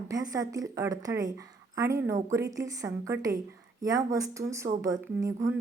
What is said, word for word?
अभ्यासातील अडथळे आणि नोकरीतील संकटे या वस्तूंसोबत निघून